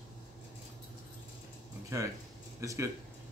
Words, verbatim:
Okay, it's good.